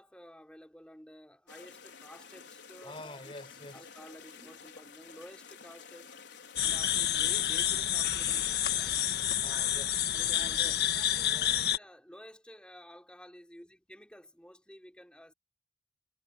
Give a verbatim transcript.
available and uh, highest fastest Ah, yes, yes. uh, car that is most important, lowest fastest and also it's very dangerous also అనుకుంటున్నా. Ah, yes. And uh, the lowest uh, alcohol is using chemicals. Mostly we can uh,